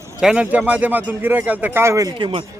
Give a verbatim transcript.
चॅनलच्या माध्यमातून गिऱ्हाईक आलं तर काय होईल किंमत?